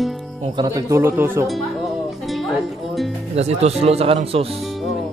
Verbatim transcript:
O, karatag tulo tusok. Oo. Tapos ito slow sa kanang sauce.